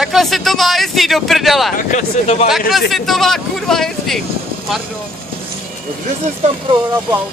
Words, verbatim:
Takhle se to má jezdit do prdele. Takhle se to má Takhle jezdit. se to má kurva jezdit. Pardon. Kde jsi tam prohrabal?